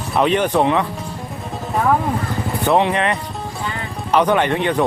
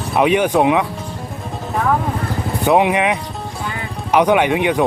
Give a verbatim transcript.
เอาเยอะส่งเนาะส่งส่งใช่ไหมเอาเท่าไหร่ถึงจะส่ง